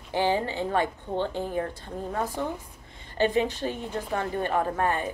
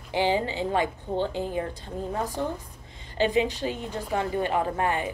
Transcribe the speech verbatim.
in and like pull in your tummy muscles, eventually you're just gonna do it automatic.